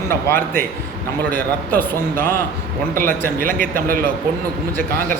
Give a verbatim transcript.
சொன்ன வார்த்தை நம்மளுடைய ரத்த சொந்தம் ஒன்றரை லட்சம் இலங்கை தமிழர்களை கொன்று குமிச்ச காங்கிரஸ்